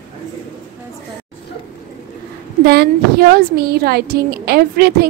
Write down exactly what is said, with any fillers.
Then here's me writing everything